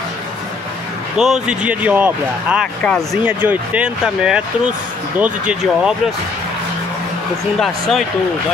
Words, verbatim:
doze dias de obra. A casinha de oitenta metros, doze dias de obras, com fundação e tudo.